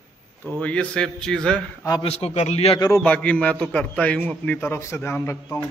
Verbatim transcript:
तो ये सेफ चीज़ है, आप इसको कर लिया करो, बाकी मैं तो करता ही हूँ, अपनी तरफ से ध्यान रखता हूँ।